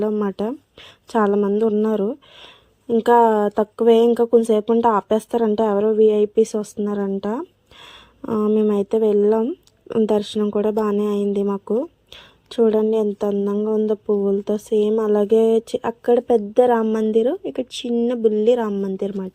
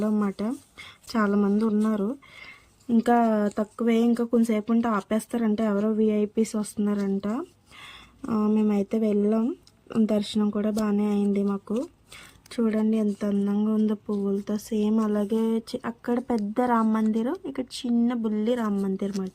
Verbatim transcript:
అన్నమాట. చాలామంది ఉన్నారు. ఇంకా తక్కువే, ఇంకా కొంతసేపు ఉంటే ఆపేస్తారంట. ఎవరో విఐపీస్ వస్తున్నారంట. మేమైతే వెళ్ళాం. దర్శనం కూడా బాగానే అయింది మాకు. చూడండి ఎంత అందంగా ఉందో పువ్వులతో. సేమ్ అలాగే అక్కడ పెద్ద రామ మందిరం, ఇక్కడ చిన్న బుల్లి రామ మందిరం అన్నమాట.